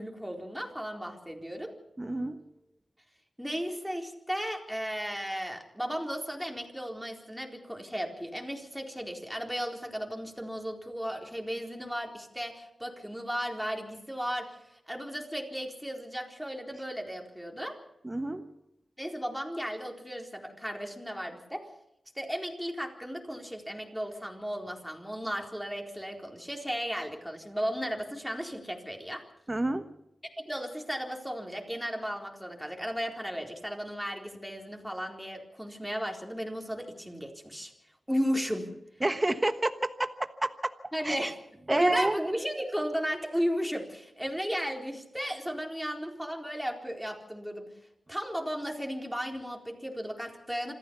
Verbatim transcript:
özgürlük olduğundan falan bahsediyorum. Hı hı. Neyse işte ee, babam da o sırada emekli olma üstüne bir şey yapıyor. Emre işte şey diyor, işte arabayı alırsak arabanın işte mazotu var, şey benzini var, işte bakımı var, vergisi var. Araba bize sürekli eksi yazacak, şöyle de böyle de yapıyordu. Hı hı. Neyse babam geldi, oturuyoruz işte, kardeşim de var bizde. İşte emeklilik hakkında konuşuyor, işte emekli olsam mı olmasam mı, onun artıları eksileri konuşuyor. Şeye geldik konuşuyor. Babamın arabasını şu anda şirket veriyor. Hı hı. Emekli olursa işte arabası olmayacak, yeni araba almak zorunda kalacak, arabaya para verecek, işte arabanın vergisi, benzini falan diye konuşmaya başladı. Benim o sırada içim geçmiş. Uyumuşum. Hani o kadar bıkmışım ki konudan, artık uyumuşum. Emre geldi işte, sonra ben uyandım falan, böyle yap- yaptım durdum. Tam babamla senin gibi aynı muhabbeti yapıyordu. Bak artık dayanıp